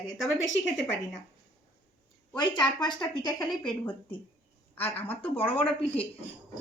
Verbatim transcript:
লাগে, তবে বেশি খেতে পারি না, ওই চার পাঁচটা পিঠে খেলেই পেট ভর্তি। আর আমার তো বড় বড় পিঠে,